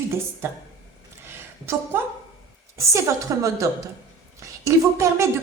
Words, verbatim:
du destin. Pourquoi? C'est votre mot d'ordre. Il vous permet de